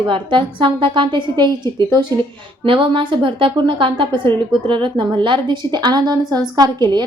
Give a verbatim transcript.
वार्ता सांगता कांतेसी तेही चित्तितोशिली नवमास भरता पूर्ण कांता पसरली पुत्र रत्न मल्हार दीक्षित आनंदाने संस्कार केले.